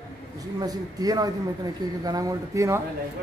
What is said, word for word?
Washing machine තියෙනවා. ඉතින් මෙතන එක එක ගණන් වලට තියෙනවා.